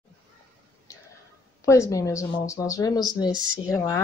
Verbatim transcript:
Pois bem, meus irmãos, nós vemos nesse relato